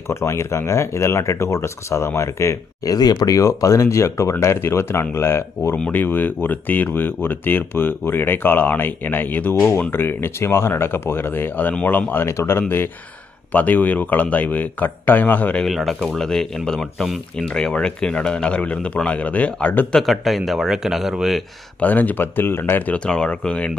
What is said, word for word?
கோர்ட்டில் வாங்கியிருக்காங்க. இதெல்லாம் டெட் ஹோல்டர்ஸ்க்கு சாதகமாக இருக்குது. எது எப்படியோ பதினஞ்சு அக்டோபர் ரெண்டாயிரத்தி இருபத்தி நான்கில் ஒரு முடிவு, ஒரு தீர்வு, ஒரு தீர்ப்பு, ஒரு இடைக்கால ஆணை என எதுவோ ஒன்று நிச்சயமாக நடக்கப் போகிறது. அதன் மூலம் அதனை தொடர்ந்து பதவி உயர்வு கலந்தாய்வு கட்டாயமாக விரைவில் நடக்க உள்ளது என்பது மட்டும் இன்றைய வழக்கு நட நகர்விலிருந்து புலனாகிறது. அடுத்த கட்ட இந்த வழக்கு நகர்வு பதினஞ்சு பத்தில் ரெண்டாயிரத்தி இருபத்தி நாலு வழக்கு என்பது